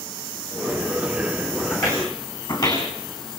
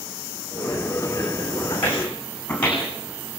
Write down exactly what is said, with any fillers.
(no speech)